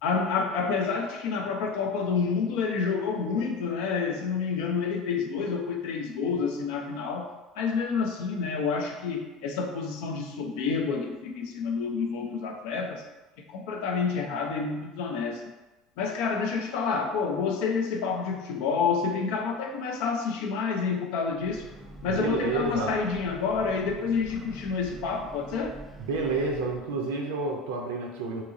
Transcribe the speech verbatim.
A- a- apesar de que na própria Copa do Mundo ele jogou muito, né? Se não me engano, ele fez dois ou foi três gols assim na final. Mas mesmo assim, né? Eu acho que essa posição de soberba que fica em cima do- dos outros atletas é completamente errada e muito desonesta. Mas, cara, deixa eu te falar, pô, gostei desse papo de futebol. Se brincar, vou até começar a assistir mais, hein, por causa disso. Mas eu vou ter que dar uma Beleza, saidinha agora e depois a gente continua esse papo, pode ser? beleza. Inclusive, eu tô abrindo aqui o